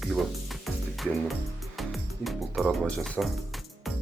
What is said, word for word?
пиво постепенно. И полтора-два часа